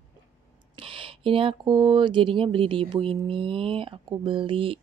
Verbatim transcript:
Ini aku jadinya beli di Ibu ini, aku beli